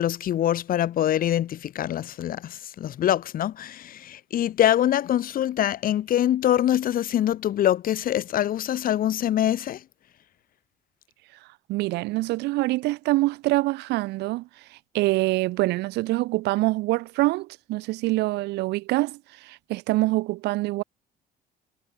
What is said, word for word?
los keywords para poder identificar las, las- los blogs, ¿no? Y te hago una consulta, ¿en qué entorno estás haciendo tu blog? ¿Qué se- es- algo- ¿Usas algún C M S? Mira, nosotros ahorita estamos trabajando, eh, bueno, nosotros ocupamos Workfront, no sé si lo, lo ubicas, estamos ocupando igual.